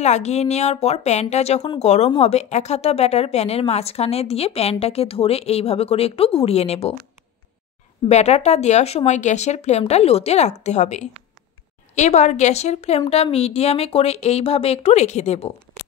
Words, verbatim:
লাগিয়ে নেওয়ার পর প্যানটা যখন গরম হবে এক হাতা ব্যাটার প্যানের মাঝখানে দিয়ে প্যানটাকে ধরে এইভাবে করে একটু ঘুরিয়ে নেব। ব্যাটারটা দেওয়ার সময় গ্যাসের ফ্লেমটা লোতে রাখতে হবে। এবার গ্যাসের ফ্লেমটা মিডিয়ামে করে এইভাবে একটু রেখে দেব।